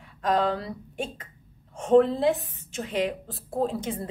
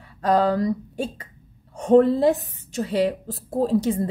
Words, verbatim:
एक होलनेस जो है उसको इनकी